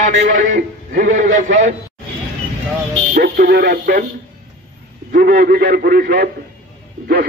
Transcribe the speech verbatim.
বাড়ি জিগরগাছায় বক্তব্য রাখবেন যুব অধিকার পরিষদ